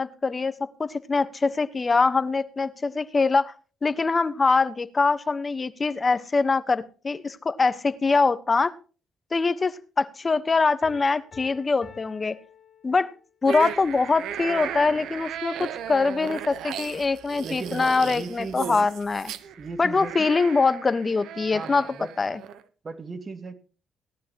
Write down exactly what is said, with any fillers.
मेहनत करी है, सब कुछ इतने अच्छे से किया, हमने इतने अच्छे से खेला, लेकिन हम हार गए। काश हमने ये चीज ऐसे ना करके इसको ऐसे किया होता तो ये चीज अच्छी होती है और आज हम मैच जीत गए होते होंगे। बट बुरा तो बहुत फील होता है, लेकिन उसमें कुछ कर भी नहीं सकते कि एक ने जीतना है और एक ने तो हारना है। ये बट चीज वो है। फीलिंग बहुत गंदी होती है, हाँ इतना हाँ तो बट पता है। बट ये चीज है